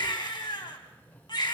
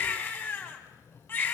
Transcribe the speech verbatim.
(no speech)